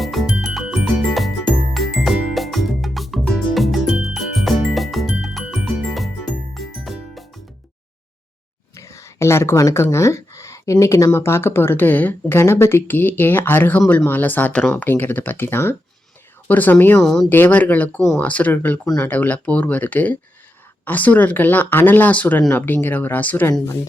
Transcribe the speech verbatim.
எல்லாருக்கும் வணக்கங்க. இன்றைக்கி நம்ம பார்க்க போகிறது கணபதிக்கு ஏன் அருகம்புல் மாலை சாத்துறோம் அப்படிங்கிறத பற்றி தான். ஒரு சமயம் தேவர்களுக்கும் அசுரர்களுக்கும் நடுவில் போர் வருது. அசுரர்கள்லாம் அனலாசுரன் அப்படிங்கிற ஒரு அசுரன் வந்து